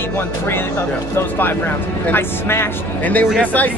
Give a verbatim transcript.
He won three of yeah. those five rounds. And I smashed. And they were decisive.